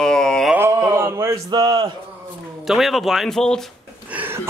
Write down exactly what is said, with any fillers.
Hold on, where's the... Don't we have a blindfold?